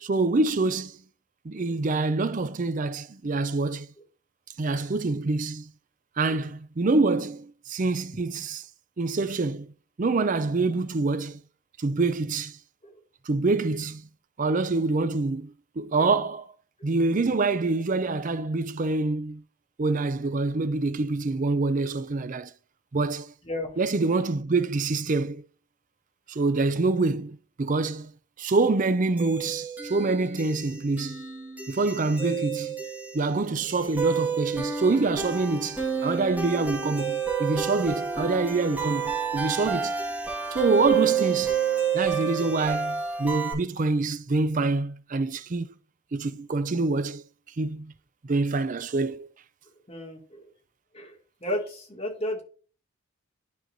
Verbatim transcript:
So which shows eh, there are a lot of things that he has what he has put in place. And you know what? Since its inception, no one has been able to what? To break it. To break it, or let's say we want to to or the reason why they usually attack Bitcoin owners is because maybe they keep it in one wallet, something like that. But Yeah. let's say they want to break the system, so there is no way, because so many nodes, so many things in place. Before you can break it, you are going to solve a lot of questions. So if you are solving it, another layer will come up. If you solve it, another layer will come up. If you solve it, so all those things, that's the reason why you know Bitcoin is doing fine, and it keep it will continue what keep doing fine as well. Mm. That's that that